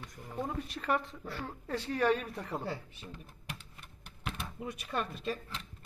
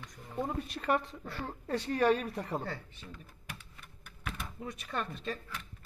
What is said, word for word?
Onu bir çıkart. Evet. Şu eski yayı bir takalım. Evet, şimdi bunu çıkartırken